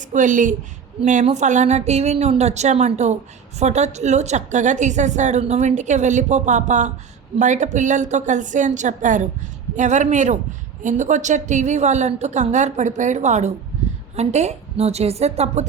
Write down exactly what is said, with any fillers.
వెళ్ళి మేము ఫలానా టీవీ నుండి వచ్చామంటూ ఫోటోలు చక్కగా తీసేశాడు. నువ్వు ఇంటికి వెళ్ళిపో పాప, బయట పిల్లలతో కలిసి అని చెప్పారు. ఎవరు మీరు, ఎందుకు వచ్చారు టీవీ వాళ్ళంటూ కంగారు పడిపోయాడు వాడు. అంటే నువ్వు చేసే తప్పు